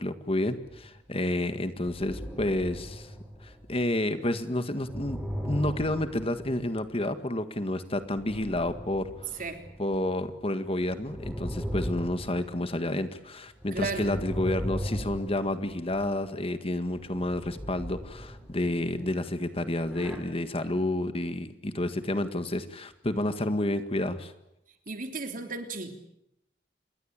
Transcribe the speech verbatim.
lo cuiden. Eh, entonces, pues, eh, pues no sé, no, no queremos meterlas en, en una privada por lo que no está tan vigilado por, Sí, por, por el gobierno. Entonces, pues uno no sabe cómo es allá adentro. Mientras que las claro. del gobierno sí son ya más vigiladas, eh, tienen mucho más respaldo de, de las secretarías de, de salud y, y todo este tema. Entonces, pues van a estar muy bien cuidados. Y viste que son tan chi.